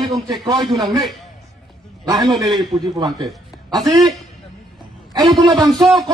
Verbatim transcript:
kung cek koi tu nang ni, lain lo nilai puji pemangkit. Asik, ini tu lah bangsa.